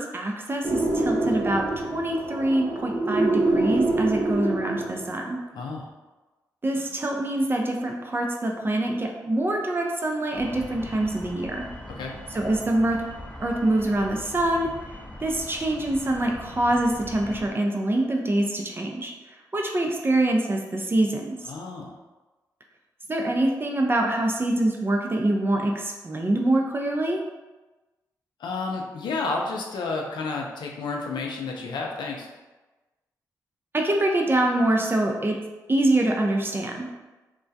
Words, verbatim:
axis is tilted about twenty-three point five degrees as it goes around the sun. Oh, This tilt means that different parts of the planet get more direct sunlight at different times of the year. okay. So as the Earth, Earth moves around the sun, this change in sunlight causes the temperature and the length of days to change, which we experience as the seasons. Oh. Is there anything about how seasons work that you want explained more clearly? Um, yeah, I'll just uh, kind of take more information that you have. Thanks. I can break it down more so it's easier to understand.